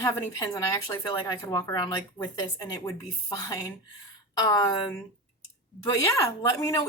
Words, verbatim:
have any pins, and I actually feel like I could walk around like with this and it would be fine. Um, but yeah, let me know